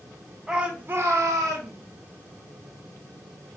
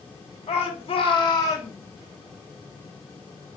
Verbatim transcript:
Anfang!